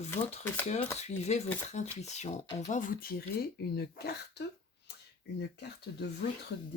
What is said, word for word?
votre cœur, suivez votre intuition. On va vous tirer une carte, une carte de votre